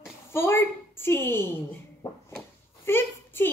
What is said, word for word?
fourteen, fifteen.